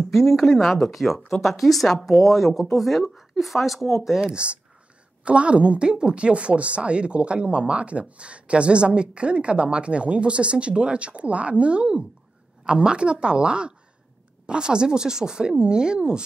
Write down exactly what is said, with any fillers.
supino inclinado aqui, ó. Então tá aqui, você apoia o cotovelo e faz com halteres. Claro, não tem por que eu forçar ele, colocar ele numa máquina, que às vezes a mecânica da máquina é ruim e você sente dor articular. Não! A máquina tá lá para fazer você sofrer menos.